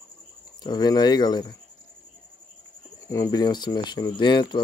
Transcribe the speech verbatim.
Tá vendo aí, galera? O ombrinho se mexendo dentro.